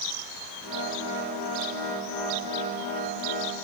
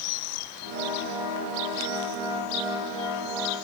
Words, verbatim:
(no speech)